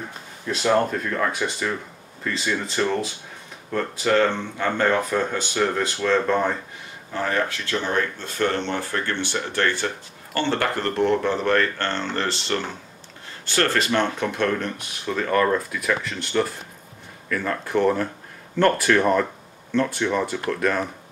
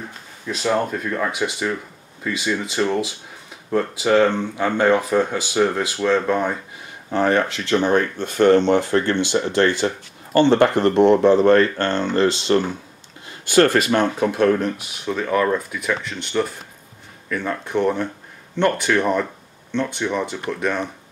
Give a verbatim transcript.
yourself if you've got access to P C and the tools, but um, I may offer a service whereby I actually generate the firmware for a given set of data. On the back of the board, by the way, um, there's some surface mount components for the R F detection stuff in that corner. Not too hard, not too hard to put down.